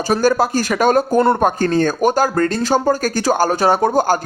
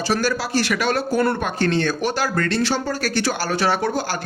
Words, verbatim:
পছন্দের পাখি সেটা হলো কনুর পাখি নিয়ে ও তার ব্রিডিং সম্পর্কে কিছু আলোচনা করব আজকে